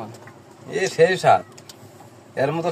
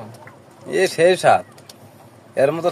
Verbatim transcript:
এ সেই স্বাদ, এর মতো